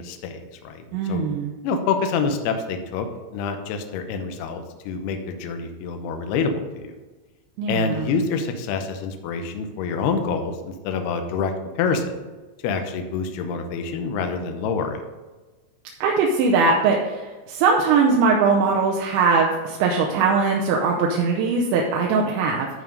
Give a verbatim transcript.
mistakes, right? So, Mm. you know, focus on the steps they took, not just their end results, to make their journey feel more relatable to you. And Yeah. use their success as inspiration for your own goals instead of a direct comparison to actually boost your motivation rather than lower it. I could see that, but sometimes my role models have special talents or opportunities that I don't have.